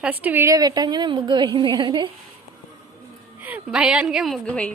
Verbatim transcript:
First video పెట్టంగానే ముగ్గు పోయింది కానీ భయానికే ముగ్గు పోయింది.